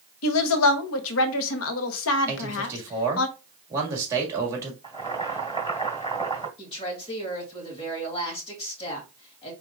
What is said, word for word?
He lives alone, which renders him a little sad, eighteen fifty-four, perhaps. Won the state over to... He treads the earth with a very elastic step.